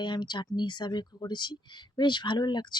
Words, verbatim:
আমি চাটনি হিসাবে করেছি, বেশ ভালো লাগছিল।